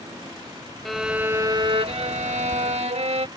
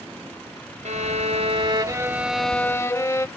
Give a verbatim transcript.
(no speech)